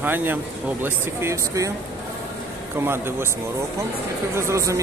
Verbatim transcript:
Змагання області Київської, команди восьмого року, як ви вже зрозуміли.